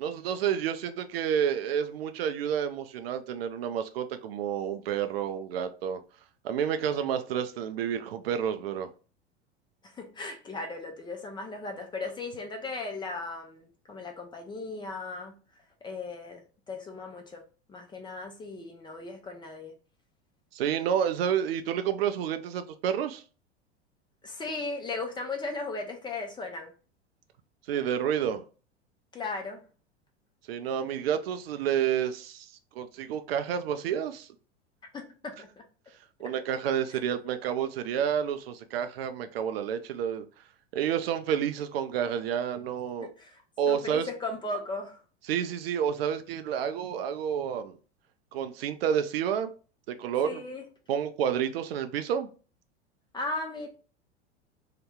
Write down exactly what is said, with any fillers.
No, no sé, yo siento que es mucha ayuda emocional tener una mascota como un perro, un gato. A mí me causa más estrés vivir con perros, pero Claro, lo tuyo son más los gatos, pero sí, siento que la, como la compañía eh, te suma mucho, más que nada si no vives con nadie. sí, no, ¿sabes? ¿Y tú le compras juguetes a tus perros? Sí, le gustan mucho los juguetes que suenan, Sí, de ruido. claro. Sí, no, a mis gatos les consigo cajas vacías. Una caja de cereal, me acabó el cereal, uso esa caja, me acabó la leche. la- Ellos son felices con cajas, ya no. O, Son ¿sabes? felices con poco. Sí, sí, sí, o ¿sabes qué le hago? Hago um, con cinta adhesiva de color, Sí. pongo cuadritos en el piso. Ah, mi,